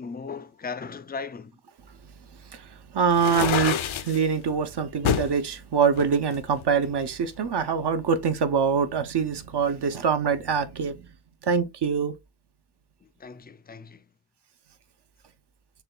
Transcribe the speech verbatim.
more character driven. I'm leaning towards something with a rich world building and a compelling magic system. I have heard good things about a series called The Stormlight Archive. Thank you. Thank you. Thank you.